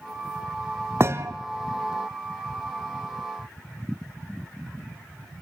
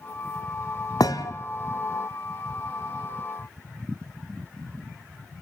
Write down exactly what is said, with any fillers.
(no speech)